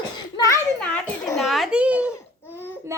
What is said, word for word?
నాది నాది నాది